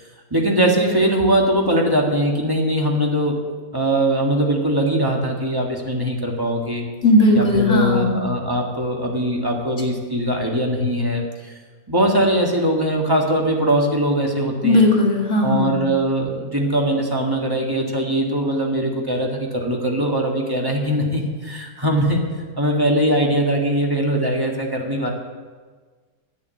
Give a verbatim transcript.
लेकिन जैसे ही फ़ेल हुआ तो वो पलट जाते हैं कि नहीं, नहीं हमने तो अ, हमें तो बिल्कुल लग ही रहा था कि आप इसमें नहीं कर पाओगे या बिल्कुल, फिर हाँ। अ, आप अभी आपको अभी इस चीज़ का आइडिया नहीं है। बहुत सारे ऐसे लोग हैं, ख़ास तौर पे पड़ोस के लोग ऐसे होते हैं बिल्कुल, हाँ। और अ, जिनका मैंने सामना करा है कि अच्छा ये तो मतलब मेरे को कह रहा था कि कर लो, कर लो और अभी कह रहा है कि नहीं हमें हमें पहले ही आइडिया था कि ये फ़ेल हो जाएगा, ऐसा कर नहीं पा